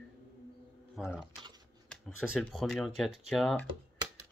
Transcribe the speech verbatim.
Voilà. Donc ça c'est le premier en quatre K.